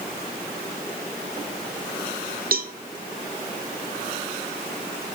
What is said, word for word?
(no speech)